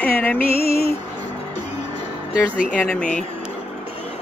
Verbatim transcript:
Enemy. There's the enemy.